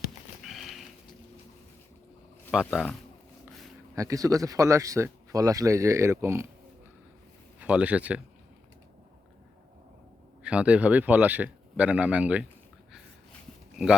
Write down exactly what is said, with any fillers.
পাতা। হ্যাঁ, কিছু গাছে ফল আসছে, ফল আসলে এই যে এরকম ফল এসেছে। সাধারণত এইভাবেই ফল আসে ব্যানানা ম্যাঙ্গোয়।